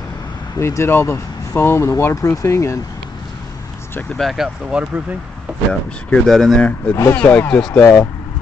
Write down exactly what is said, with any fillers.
We did all the foam and the waterproofing, and let's check the back out for the waterproofing. Yeah, we secured that in there. It looks like just uh,